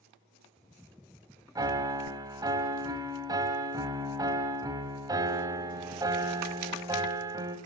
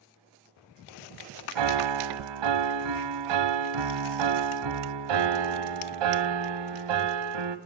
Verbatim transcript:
(no speech)